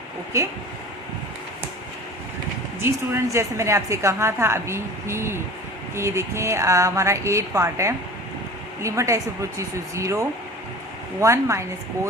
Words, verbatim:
okay जी students, जैसे मैंने आपसे कहा था अभी ही कि ये देखें हमारा एट पार्ट है, limit x approaches to zero one minus cos